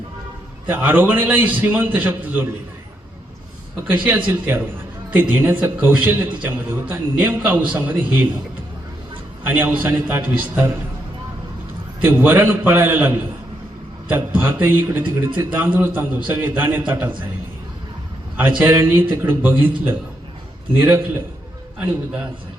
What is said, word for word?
त्या आरोगणेलाही श्रीमंत शब्द जोडलेला आहे. मग कशी असेल ती आरोगण? ते देण्याचं कौशल्य तिच्यामध्ये होतं आणि नेमका औसामध्ये हे नव्हतं आणि औसाने ताट विस्तारलं. ते वरण पळायला लागलं, त्यात भातही इकडे तिकडे, ते तांदूळ तांदूळ सगळे दाणे ताटात झालेले. आचार्यांनी तिकडे बघितलं, निरखलं आणि उदास झालं.